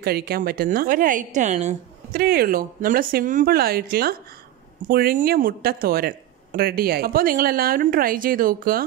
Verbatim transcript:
കഴിക്കാൻ പറ്റുന്ന ഒരു ഐറ്റമാണ്. ഇത്രയേ ഉള്ളൂ, നമ്മുടെ സിമ്പിളായിട്ടുള്ള പുഴുങ്ങിയ മുട്ട തോരൻ റെഡിയായി. അപ്പോൾ നിങ്ങളെല്ലാവരും ട്രൈ ചെയ്ത് നോക്കുക.